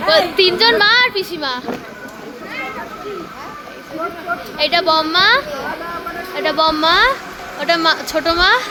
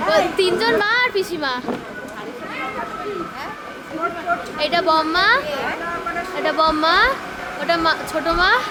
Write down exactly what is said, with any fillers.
তিনজন মা আর পিসিমা, এটা বম্মা, এটা বম্মা, ওটা ছোট মা,